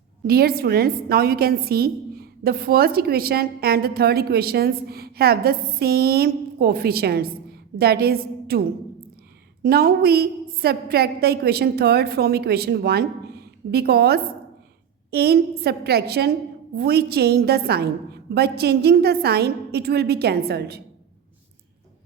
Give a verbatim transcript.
Dear students, now you can see the first equation and the third equations have the same coefficients, that is two. Now we subtract the equation third from equation one, because in subtraction we change the sign. By changing the sign, it will be cancelled.